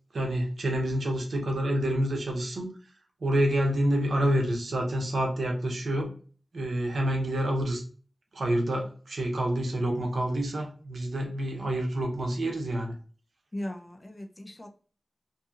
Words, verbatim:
Yani çenemizin çalıştığı kadar ellerimiz de çalışsın. Oraya geldiğinde bir ara veririz. Zaten saat de yaklaşıyor. Ee, hemen gider alırız. Hayırda şey kaldıysa, lokma kaldıysa biz de bir hayır lokması yeriz yani. Ya evet inşallah.